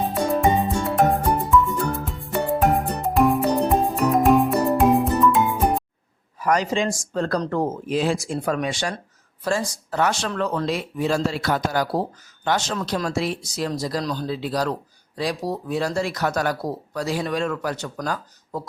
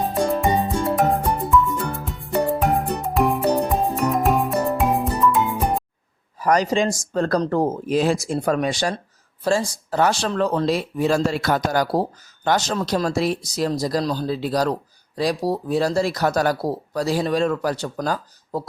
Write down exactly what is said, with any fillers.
Hi friends, welcome to AH information. Friends, రాష్ట్రంలో ఉండే వీరందరి ఖాతాలకు రాష్ట్ర ముఖ్యమంత్రి సీఎం జగన్మోహన్ రెడ్డి గారు రేపు వీరందరి ఖాతాలకు పదిహేను వేల రూపాయల చొప్పున